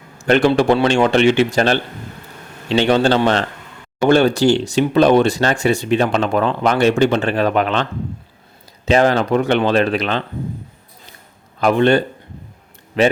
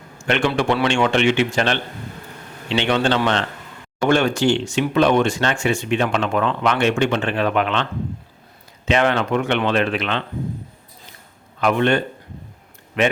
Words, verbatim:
Welcome to Ponmani hotel YouTube channel. இன்றைக்கி வந்து நம்ம அவளை வச்சு சிம்பிளாக ஒரு ஸ்நாக்ஸ் ரெசிபி தான் பண்ண போகிறோம். வாங்க எப்படி பண்ணுறீங்க அதை பார்க்கலாம். தேவையான பொருட்கள் முதல் எடுத்துக்கலாம். அவள்,